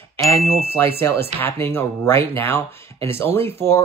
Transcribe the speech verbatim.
annual flight sale is happening right now, and it's only for